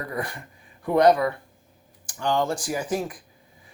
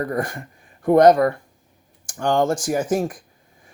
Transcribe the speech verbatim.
or whoever. Uh, let's see, I think